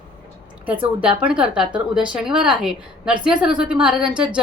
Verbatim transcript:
त्याचं उद्यापन करतात. तर उद्या शनिवार आहे. नरसिंह सरस्वती महाराजांच्या